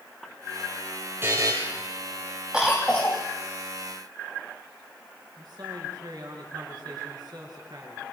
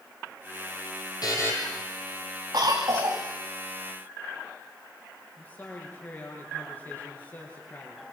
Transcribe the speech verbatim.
I'm sorry to carry on a conversation so surprising.